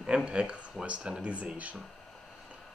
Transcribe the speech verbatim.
M P E G for standardization.